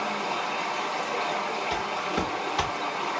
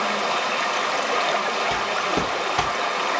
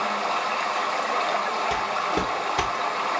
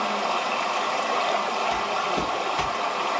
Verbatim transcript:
(no speech)